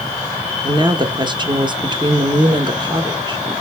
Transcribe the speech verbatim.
And now the question was between the moon and the cottage.